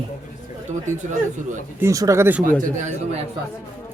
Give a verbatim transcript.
তোমার তিনশো টাকা শুরু আছে তিনশো টাকাতে শুরু আছে